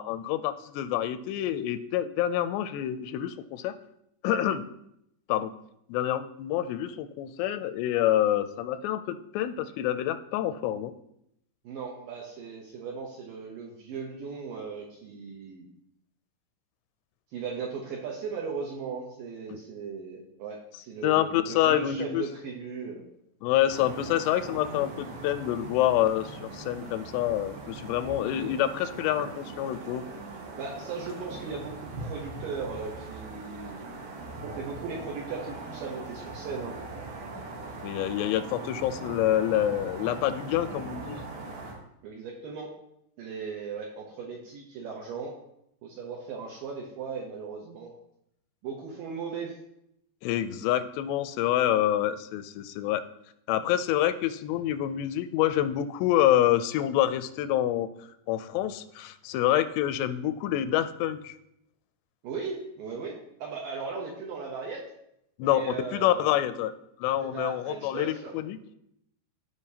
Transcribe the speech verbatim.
un grand artiste de variété. Et de- dernièrement, j'ai j'ai vu son concert. Pardon. Dernièrement, j'ai vu son concert et euh, ça m'a fait un peu de peine parce qu'il avait l'air pas en forme, hein. Non, bah c'est c'est vraiment c'est le, le vieux lion euh, qui qui va bientôt trépasser malheureusement. C'est c'est ouais, c'est C'est un le, peu le ça. Et vieux donc, du chef coup, de c'est- tribu. ouais, c'est un peu ça. C'est vrai que ça m'a fait un peu de peine de le voir euh, sur scène comme ça. euh. Je me suis vraiment. Il il a presque l'air inconscient, le pauvre. Bah ça, je pense qu'il y a beaucoup de producteurs euh, qui bon, c'est beaucoup les producteurs qui le poussent à monter sur scène, hein. Mais il y a, il y a- il y a de fortes chances. La, la, l'appât du gain, comme on dit. Exactement. Les, ouais, entre l'éthique et l'argent, faut savoir faire un choix des fois et malheureusement, beaucoup font le mauvais. Exactement, c'est vrai, euh, ouais, c'est c'est- c'est vrai. Après, c'est vrai que sinon, niveau musique, moi j'aime beaucoup, euh, si on doit rester dans, en France, c'est vrai que j'aime beaucoup les Daft Punk. Oui, oui, oui. Ah bah alors là, on n'est plus dans la variette, Non, mais on n'est plus dans la euh, variété. Ouais. Là, c'est on est, on rentre dans dans le dance. l'électronique.